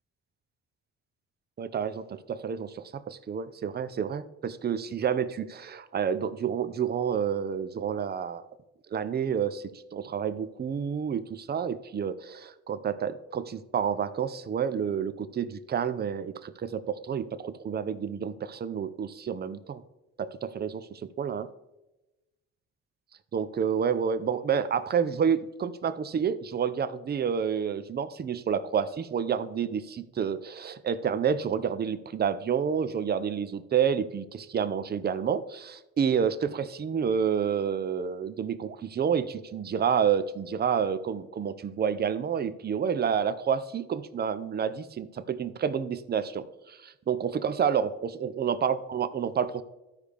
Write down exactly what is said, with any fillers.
Ouais, tu as raison, tu as tout à fait raison sur ça parce que ouais, c'est vrai, c'est vrai. Parce que si jamais tu, heu, dans durant durant, heu, durant la l'année, heu, c'est tu on travaille beaucoup et tout ça et puis, heu, quand tu as tu as quand tu pars en vacances, ouais, le le côté du calme est est très, très important et pas te retrouver avec des millions de personnes au aussi en même temps. Tu as tout à fait raison sur ce point-là, hein. Donc, heu, ouais, ouais, ouais. Bon, ben, après, je voyais comme tu m'as conseillé, je regardais, heu, je me sur la Croatie, je regardais des sites, heu, internet, je regardais les prix d'avion, je regardais les hôtels et puis qu'est-ce qu'il y a à manger également et heu, je te ferai signe, heu, de mes conclusions et tu tu me diras, heu, tu me diras, heu, com comment tu le vois également et puis, ouais, la la Croatie, comme tu me l'as me l'as dit, c'est une ça peut être une très bonne destination. Donc on fait comme ça alors, on s on on en parle on en on en parle pro